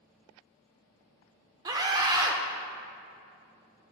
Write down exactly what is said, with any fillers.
(no speech)